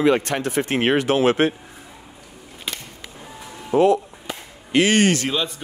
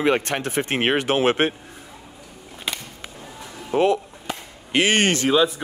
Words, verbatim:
maybe like ten to fifteen years. Don't whip it. Oh, easy, let's go.